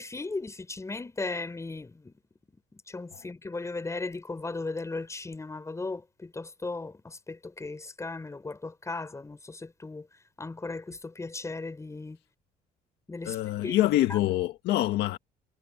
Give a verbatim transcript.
Figli difficilmente mi... c'è un film che voglio vedere e dico vado a vederlo al cinema, vado piuttosto aspetto che esca e me lo guardo a casa. Non so se tu ancora hai questo piacere di... Eh, io dell'esperienza. avevo, no, ma